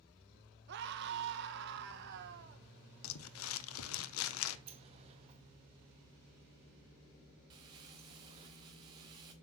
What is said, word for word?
(no speech)